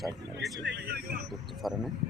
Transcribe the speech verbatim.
দেখতে পারেন।